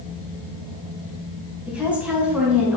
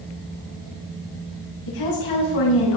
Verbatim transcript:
Because California and